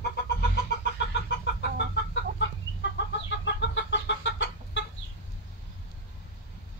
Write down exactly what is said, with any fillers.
(no speech)